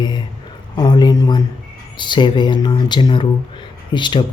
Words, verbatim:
all in one ಸೇವೆಯನ್ನು ಜನರು ಇಷ್ಟ